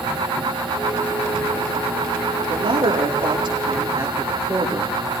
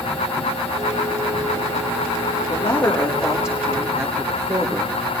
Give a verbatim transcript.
The latter are thought to come after the former,